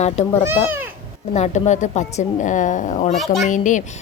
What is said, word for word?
നാട്ടുമ്പുറത്ത് നാട്ടുമ്പുറത്ത് പച്ച ഉണക്കമീൻ്റെയും